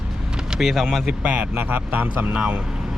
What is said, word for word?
ปีสองพันสิบแปดนะครับตามสำเนา